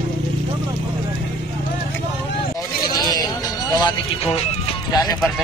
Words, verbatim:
Gawati Ibu dari